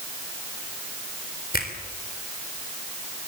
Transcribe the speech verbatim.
(no speech)